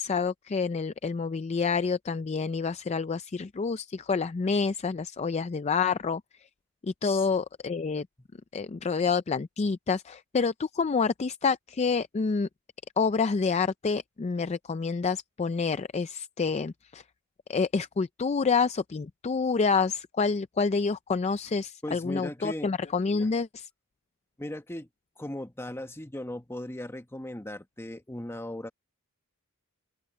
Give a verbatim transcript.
pensado que en el, el mobiliario también iba a ser algo así rústico, las mesas, las ollas de barro y todo eh, eh, rodeado de plantitas. Pero tú como artista, ¿qué mm, obras de arte me recomiendas poner? Este, eh, ¿esculturas o pinturas? ¿Cuál, cuál de ellos conoces? Pues ¿Algún mira autor que que, me recomiendes? mira que como tal así yo no podría recomendarte una obra